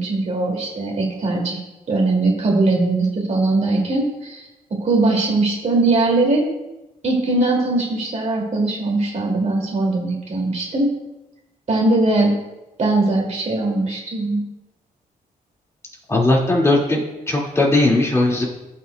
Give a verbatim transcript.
Çünkü o işte ek tercih dönemi kabul edilmesi falan derken okul başlamıştı. Diğerleri ilk günden tanışmışlar, arkadaş olmuşlardı. Ben sonradan eklenmiştim. Bende de benzer bir şey olmuştu. Allah'tan dört gün çok da değilmiş. O yüzden